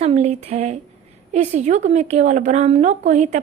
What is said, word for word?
सम्मिलित है। इस युग में केवल ब्राह्मणों को ही